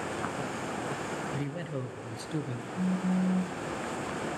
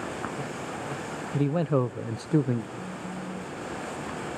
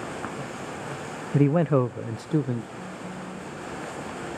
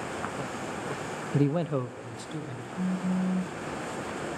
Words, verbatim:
But he went over and stood and